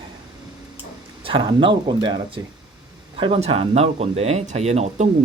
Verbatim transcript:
잘 안 나올 건데, 알았지? 팔 번 잘 안 나올 건데. 자, 얘는 어떤